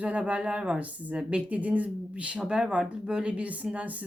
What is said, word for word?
Güzel haberler var size. Beklediğiniz bir haber vardır. Böyle birisinden size